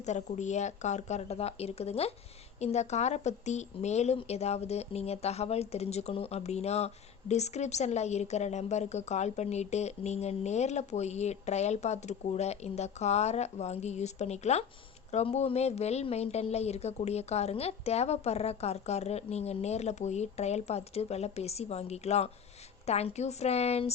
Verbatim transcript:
தரக்கூடிய கார் கார்டாக தான் இருக்குதுங்க. இந்த காரை பற்றி மேலும் ஏதாவது நீங்கள் தகவல் தெரிஞ்சுக்கணும் அப்படின்னா டிஸ்கிரிப்ஷனில் இருக்கிற நம்பருக்கு கால் பண்ணிவிட்டு நீங்கள் நேரில் போய் ட்ரையல் பார்த்துட்டு கூட இந்த காரை வாங்கி யூஸ் பண்ணிக்கலாம். ரொம்பவுமே வெல் மெயின்டைனில் இருக்கக்கூடிய காருங்க. தேவைப்படுற கார் காரு நீங்கள் நேரில் போய் ட்ரையல் பார்த்துட்டு விலை பேசி வாங்கிக்கலாம். Thank you friends.